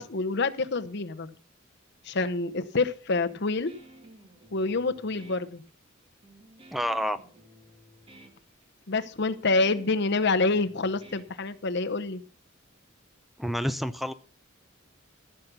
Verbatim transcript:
والوقت يخلص بيها برضه، عشان الصيف طويل ويومه طويل برضه. اه اه بس وانت ايه الدنيا ناوي على ايه؟ خلصت امتحانات ولا ايه؟ قول لي. انا لسه مخلص